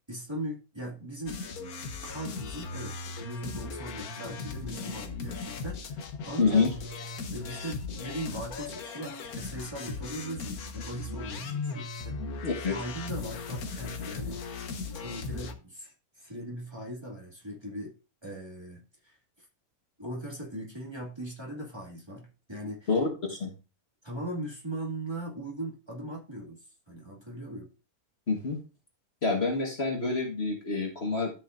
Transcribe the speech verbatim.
İslam yani bizim halkımızın evet yüzde doksan belki de Müslüman gerçekten. Ancak işte benim alkol satışına eseysel yapabiliyorsun. Bahis oluyorsun. Evet. Faiz de var. Yani, yani sürekli bir faiz de var. Yani sürekli bir e, ona karşı ülkenin yaptığı işlerde de faiz var. Yani doğru diyorsun. Tamamen Müslümanlığa uygun adım atmıyoruz. Hani anlatabiliyor muyum? Hı hı. Ya ben mesela hani böyle bir e, kumar